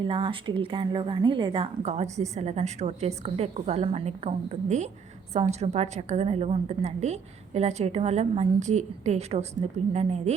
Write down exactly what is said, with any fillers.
ఇలా స్టీల్ క్యాన్లో కానీ లేదా గాజు సీసాలో కానీ స్టోర్ చేసుకుంటే ఎక్కువ కాలం మన్నికగా ఉంటుంది. సంవత్సరం పాటు చక్కగా నిల్వ ఉంటుందండి. ఇలా చేయటం వల్ల మంచి టేస్ట్ వస్తుంది పిండి అనేది.